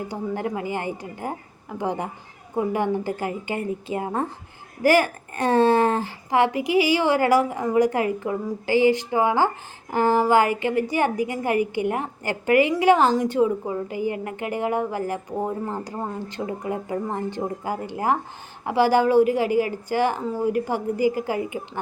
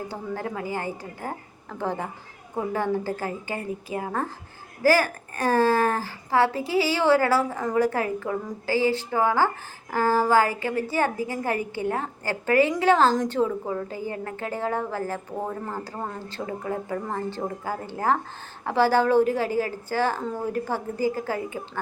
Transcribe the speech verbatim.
ഒന്നര മണിയായിട്ടുണ്ട്. അപ്പോൾ അതാ കൊണ്ടുവന്നിട്ട് കഴിക്കാനിരിക്കുകയാണ്. ഇത് പാപ്പിക്ക് ഈ ഒരെണ്ണം അവൾ കഴിക്കുള്ളൂ. മുട്ടയും ഇഷ്ടമാണ്. വാഴയ്ക്ക ബജ്ജി അധികം കഴിക്കില്ല. എപ്പോഴെങ്കിലും വാങ്ങിച്ചു കൊടുക്കുള്ളൂ കേട്ടോ. ഈ എണ്ണക്കടികൾ വല്ലപ്പോഴും മാത്രം വാങ്ങിച്ചു കൊടുക്കുള്ളൂ, എപ്പോഴും വാങ്ങിച്ചു കൊടുക്കാറില്ല. അപ്പോൾ അത് അവൾ ഒരു കടി കടിച്ച് ഒരു പകുതിയൊക്കെ കഴിക്കും.